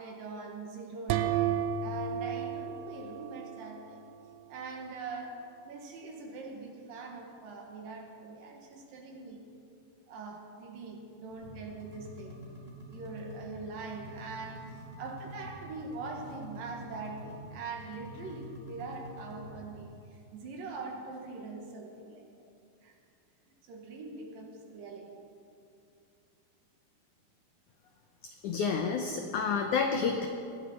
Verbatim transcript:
It on zero, and I told my roommates that time. And uh, then she is a very big fan of uh, Virat Kohli, and she's telling me, uh, Didi, don't tell me this thing. You're, uh, you're lying. And after that, we watched the match that day, and literally Virat out on the zero out for three runs, something like that. So dream becomes reality. Yes, uh, that hit.